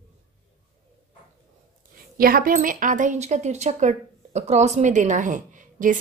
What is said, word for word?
यहाँ पे हमें आधा इंच का तिरछा कट क्रॉस में देना है। जैसे